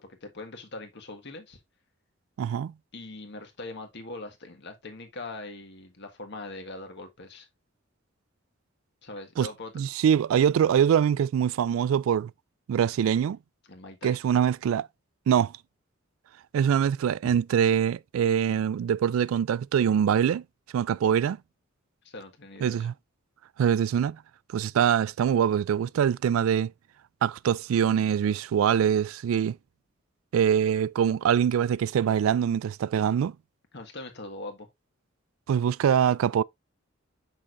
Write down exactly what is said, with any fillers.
porque te pueden resultar incluso útiles. Ajá. Y me resulta llamativo las tec- la técnica y la forma de dar golpes, ¿sabes? Y luego Pues por otro, sí, hay otro, hay otro también que es muy famoso por brasileño, el Muay que Thai. es una mezcla. No, es una mezcla entre eh, deporte de contacto y un baile. Se llama capoeira. Esta no tenía ni ¿Es, idea. ¿sabes de una? Pues está, está muy guapo. Si te gusta el tema de actuaciones visuales y eh, como alguien que parece que esté bailando mientras está pegando, No, esto también está todo guapo. pues busca capoeira.